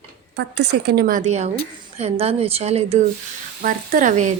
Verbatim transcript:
പത്ത് സെക്കൻഡ് മതിയാവും. എന്താണെന്ന് വെച്ചാൽ ഇത് വറുത്ത റവ